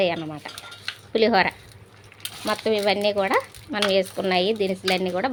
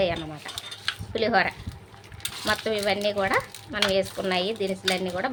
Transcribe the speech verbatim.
అన్నమాట పులిహోర. మొత్తం ఇవన్నీ కూడా మనం వేసుకున్నాయి దినుసులన్నీ కూడా